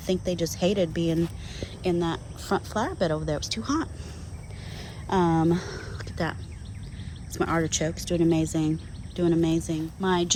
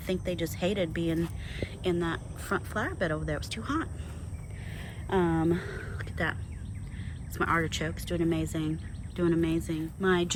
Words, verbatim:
I think they just hated being in that front flower bed over there. It was too hot. Um, look at that. It's my artichokes doing amazing. Doing amazing. My